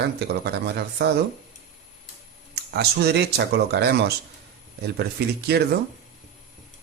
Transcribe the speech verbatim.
delante colocaremos el alzado. A su derecha colocaremos el perfil izquierdo